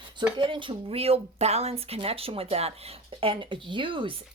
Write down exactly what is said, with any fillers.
So get into real balanced connection with that and use